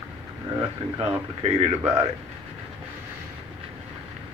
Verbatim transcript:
Nothing complicated about it.